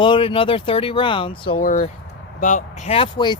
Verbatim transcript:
Loaded another thirty rounds, so we're about halfway